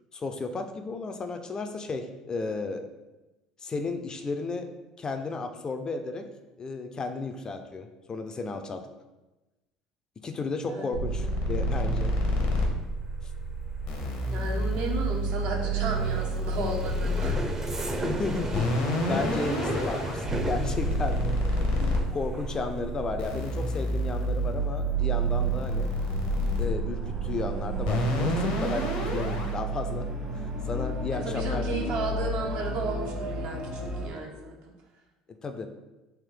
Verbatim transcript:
Sosyopat gibi olan sanatçılarsa şey, e, senin işlerini kendine absorbe ederek e, kendini yükseltiyor. Sonra da seni alçaltıp. İki türü de çok korkunç be- bence. Yani memnunum sanatçı camiasında olmadığını. Bence iyisi var. Gerçekten korkunç yanları da var ya. Benim çok sevdiğim yanları var ama bir yandan da hani e, ürküttüğü yanlar da var. Bu kadar ürkütüyorum daha fazla. Sana iyi Tabii canım akşamlar keyif diliyorum. aldığım anları da olmuştur illa ki çünkü yani zaten. E, tabii.